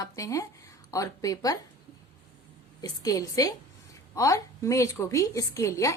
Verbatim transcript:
नापते हैं और पेपर स्केल से और मेज को भी स्केल या